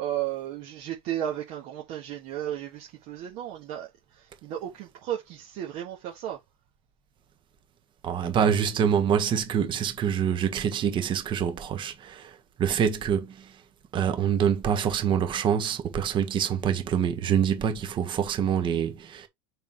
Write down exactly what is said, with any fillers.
euh, j'étais avec un grand ingénieur et j'ai vu ce qu'il faisait. Non, il n'a il n'a aucune preuve qu'il sait vraiment faire ça. Ah, bah justement, moi c'est ce que c'est ce que je, je critique et c'est ce que je reproche. Le fait que euh, on ne donne pas forcément leur chance aux personnes qui sont pas diplômées. Je ne dis pas qu'il faut forcément les